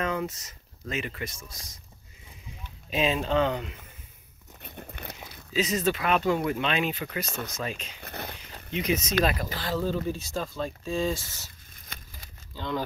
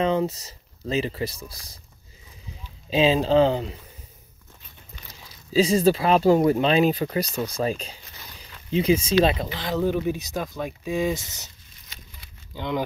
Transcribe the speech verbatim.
pounds later crystals. And um this is the problem with mining for crystals. Like, you can see like a lot of little bitty stuff like this. I don't know